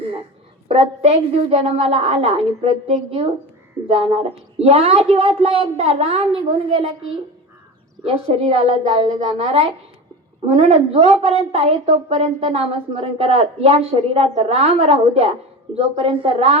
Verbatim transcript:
प्रत्येक जीव जन्माला आला आणि प्रत्येक जीव जाणार. या जीवातला एकदा राम निघून गेला की या शरीराला जाळलं जाणार आहे. म्हणून जोपर्यंत आहे तोपर्यंत नामस्मरण करा. या शरीरात राम राहू द्या. जोपर्यंत राम